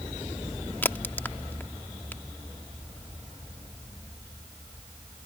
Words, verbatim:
(no speech)